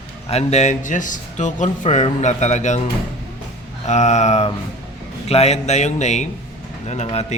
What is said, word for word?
And then, just to confirm na talagang um, client na yung name no, ng ating